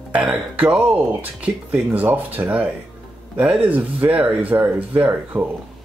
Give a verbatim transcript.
And a goal to kick things off today. That is very, very, very cool.